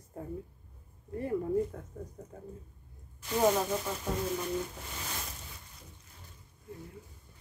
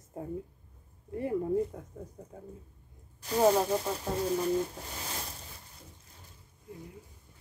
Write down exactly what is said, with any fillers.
También. Bien bonita está esta también. Toda la ropa está bien bonita.